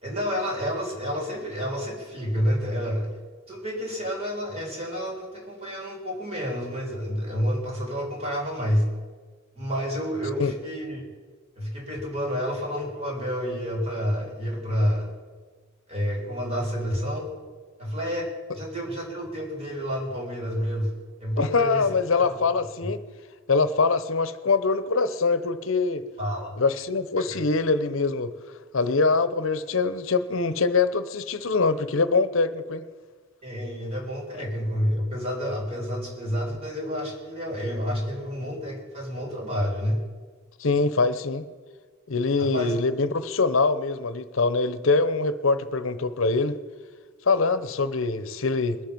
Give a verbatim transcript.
É, não, ela, ela, ela sempre, ela sempre fica, né? Ela- tudo bem que esse ano ela, esse ano ela tá até acompanhando um pouco menos, mas é, o ano passado ela acompanhava mais. Mas eu, eu Sim. fiquei, eu fiquei perturbando ela, falando que o Abel ia para ia para comandar a seleção. Ela falou, é, já deu, já deu o tempo dele lá no Palmeiras mesmo. É bom para ele Ah, se mas ela fala assim, ela fala assim, eu acho que com a dor no coração, é porque eu fala. acho que se não fosse ele ali mesmo, ali a o Palmeiras tinha, tinha, não tinha ganhado todos esses títulos, não, porque ele é bom técnico, hein? É, ele é bom técnico, apesar, da, apesar dos pesados, mas eu acho que ele é, eu acho que ele é um bom técnico, faz um bom trabalho, né? Sim, faz sim. Ele, Rapaz, ele é bem profissional mesmo ali e tal, né? Ele até um repórter perguntou pra ele, falando sobre se ele